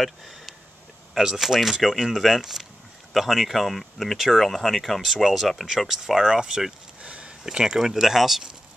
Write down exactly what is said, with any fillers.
As the flames go in the vent, the honeycomb, the material in the honeycomb swells up and chokes the fire off, so it can't go into the house.